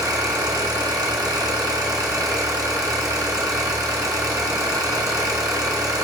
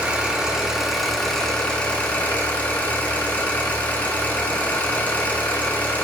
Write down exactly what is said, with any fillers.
(no speech)